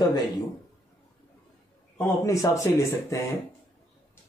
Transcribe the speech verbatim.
का वैल्यू हम अपने हिसाब से ले सकते हैं